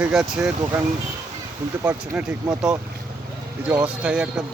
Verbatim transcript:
হয়ে গেছে, দোকান খুলতে পারছে না ঠিক মতো। এই যে অস্থায়ী একটা